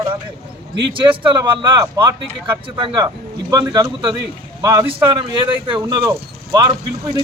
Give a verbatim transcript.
నీ చేష్టల వల్ల పార్టీకి ఖచ్చితంగా ఇబ్బంది కలుగుతుంది. మా అధిష్టానం ఏదైతే ఉన్నదో వారు పిలుపుని